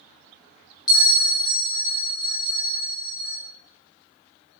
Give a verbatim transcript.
(no speech)